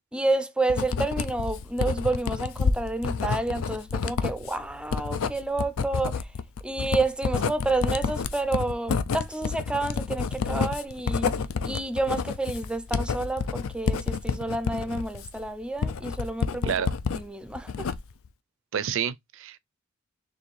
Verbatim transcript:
Y después él terminó, nos volvimos a encontrar en Italia, entonces fue como que, wow, qué loco. Y estuvimos como tres meses, pero las cosas se acaban, se tienen que acabar y, y yo más que feliz de estar sola porque si estoy sola nadie me molesta la vida y solo me preocupo Claro, por mí misma. pues sí.